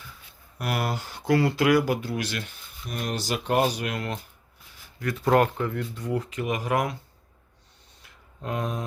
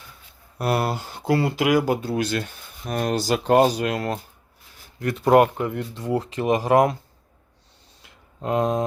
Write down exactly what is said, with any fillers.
Кому треба, друзі, заказуємо. Відправка від двох кілограм.